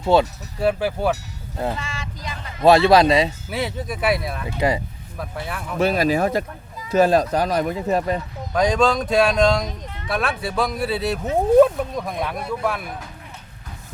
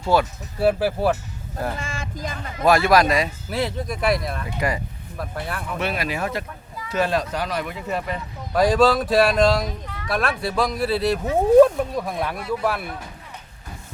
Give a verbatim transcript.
โพดเกินไปโพดว่าอยู่บ้านไหนนี่อยู่ใกล้ๆนี่ล่ะใกล้บ้านปะยางเขาเบิ่งอันนี้เขาจะเทือนแล้วสาวหน่อยเบิ่งจักเทือไปไปเบิ่งเทือนึงกำลังสิเบิ่งอยู่ดีๆพูดเบิ่งอยู่ข้างหลังอยู่บ้าน